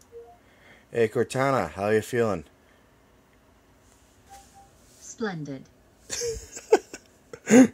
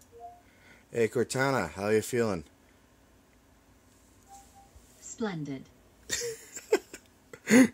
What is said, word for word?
Hey Cortana, how you feeling? Splendid.